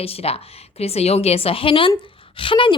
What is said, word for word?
것이라. 그래서 여기에서 해는 하나님